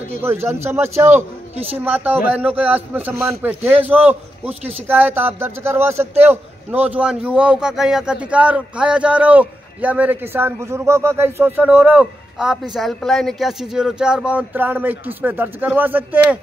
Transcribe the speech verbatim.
की कोई जन समस्या हो, किसी माताओं बहनों के आत्मसम्मान पे ठेस हो, उसकी शिकायत आप दर्ज करवा सकते हो। नौजवान युवाओं का कहीं अधिकार खाया जा रहा हो या मेरे किसान बुजुर्गों का कहीं शोषण हो रहा हो, आप इस हेल्पलाइन इक्यासी जीरो चार बावन तिरानवे इक्कीस में दर्ज करवा सकते हैं।